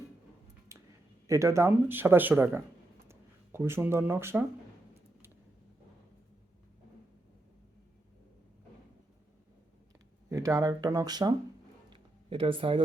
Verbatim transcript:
এটার দাম সাতাশশো টাকা। খুবই সুন্দর নকশা। এটা আর একটা নকশা, এটার সাইজ